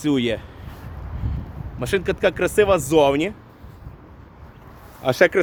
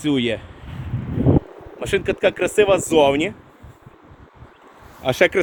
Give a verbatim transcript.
Працює. Машинка така красива ззовні. А ще красива.